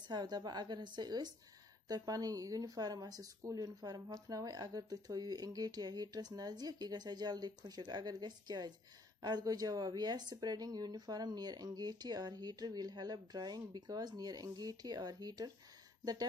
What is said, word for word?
हाव दबा अगर हसे अस तो पानी यूनिफॉर्म आसे स्कूल यूनिफॉर्म हकनावे अगर तु थोयु इंगेट या हीटरस नजदीक यह गसे जल्दी खुशक अगर गस क्याज अत गो जवाब yes spreading uniform near engagement or heater will help drying because near engagement or heater the